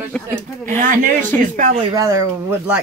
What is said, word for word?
And I knew she was probably rather would like